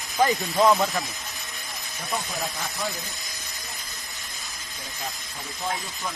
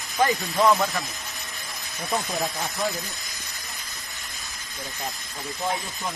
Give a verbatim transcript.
ไฟขึ้นท่อเหมือนกันเราต้องเปิดอากาศค่อยเดี๋ยวนี้เปิดอากาศเอาไปค่อยยกส่วน